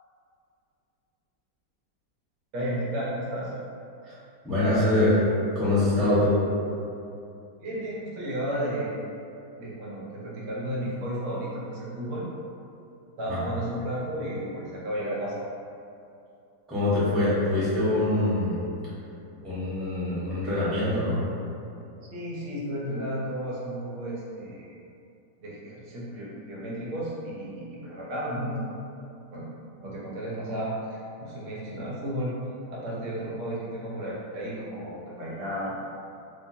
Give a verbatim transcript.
Hey, ¿qué tal? ¿Cómo estás? Buenas, Eder, ¿cómo has estado? Bien, bien, justo llegaba de, de, bueno, de practicar uno de mis hobbies favoritos, que es el fútbol. Estaba jugando Ah, hace un rato y pues acabo de llegar a casa. ¿cómo te fue? Tuviste un, un, un entrenamiento, ¿no? Sí, sí, estuve entrenando, haciendo un poco de, este, de ejercicios plio- pliométricos y, y pues bacán, ¿no? Bueno, como te conté la vez pasada, yo soy muy aficionado al fútbol, aparte de otros hobbies que tengo por ahí, como pues bailar,